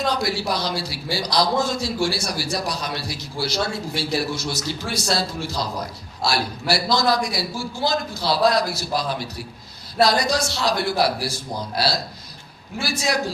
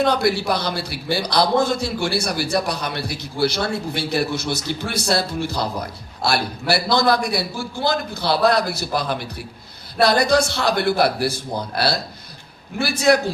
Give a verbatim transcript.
On appelle les paramétriques même, à moins que tu connais, ça veut dire paramétrique equation, il faut faire quelque chose qui est plus simple pour le travail. Allez, maintenant on va mettre un input, comment on peut travailler avec ce paramétrique? Là, let us have a look at this one. Hein? Nous disons